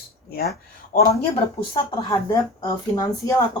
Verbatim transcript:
ya. Orangnya berpusat terhadap uh, finansial atau